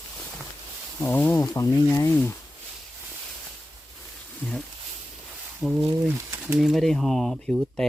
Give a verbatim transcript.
โอ้ฝั่งนี้ไงนี่ครับโอ้ยอันนี้ไม่ได้ห่อผิวแต